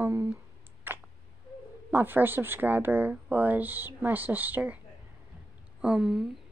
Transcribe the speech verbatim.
Um, my first subscriber was my sister. Um,